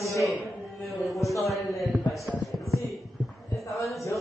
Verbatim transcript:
Sí, me gustó el, el paisaje, ¿no? Sí, estaba en el